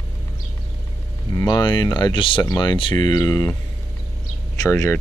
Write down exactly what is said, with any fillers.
Mine, I just set mine to charge air